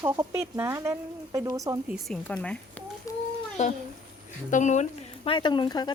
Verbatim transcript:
พอเขาปิดนะเล่นไปดูโซนผีสิงก่อนไหมตรงนู้นไม่ตรงนู้นเขาก็